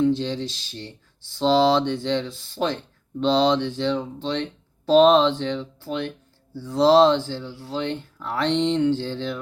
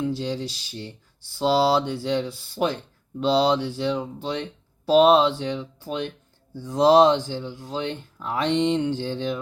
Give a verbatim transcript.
জের শি, صاد জের সয়, ضاد জের দয়, ত জের তয়, য জের জয়, আইন জের